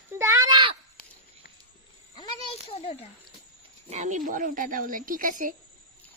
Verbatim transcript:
দাঁড়াও, আমার এই ছোটটা, আমি বড়টা তাহলে ঠিক আছে।